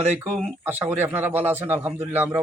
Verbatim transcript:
আলাইকুম, আশা করি আপনারা ভালো আছেন। আলহামদুলিল্লাহ আমরা